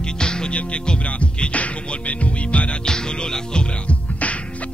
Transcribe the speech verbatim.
que yo soy el que cobra, que yo como el menú y para ti solo la sobra.